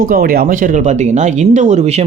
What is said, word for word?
திமுகவுடைய அமைச்சர்கள் பார்த்தீங்கன்னா இந்த ஒரு விஷயம்